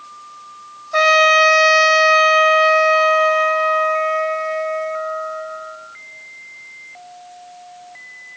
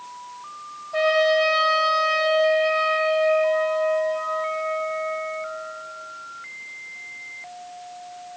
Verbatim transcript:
(no speech)